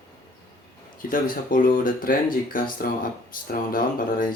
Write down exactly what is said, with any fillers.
Kita bisa follow the trend jika strong up, strong down pada range